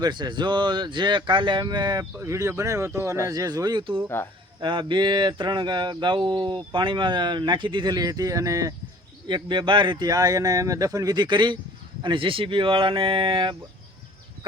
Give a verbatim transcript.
છે જો જે કાલે અમે વિડીયો બનાવ્યો હતો અને જે જોયું હતું બે ત્રણ ગાઉ પાણીમાં નાખી દીધેલી હતી અને એક બે બાર હતી. આ એને અમે દફન વિધિ કરી અને જેસીબી વાળાને